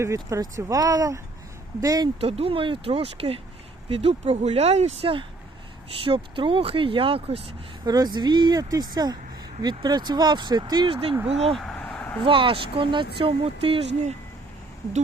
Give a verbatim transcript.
Відпрацювала день, то думаю, трошки піду прогуляюся, щоб трохи якось розвіятися. Відпрацювавши тиждень, було важко на цьому тижні.